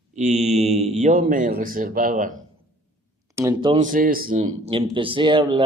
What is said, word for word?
y yo me reservaba. Entonces empecé a hablar